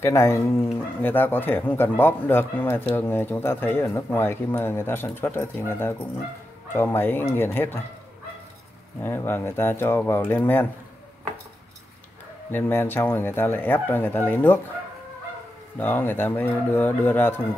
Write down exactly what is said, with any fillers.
Cái này người ta có thể không cần bóp cũng được, nhưng mà thường chúng ta thấy ở nước ngoài khi mà người ta sản xuất thì người ta cũng cho máy nghiền hết này. Đấy, và người ta cho vào lên men. Lên men xong rồi người ta lại ép ra, người ta lấy nước. Đó, người ta mới đưa đưa ra thùng